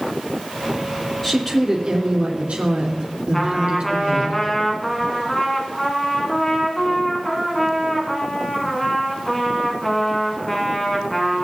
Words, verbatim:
She treated Emmy like a child and handed her.